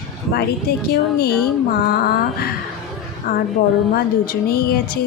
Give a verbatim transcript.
বাড়িতে কেউ নেই, মা আর বড় মা দুজনেই গেছে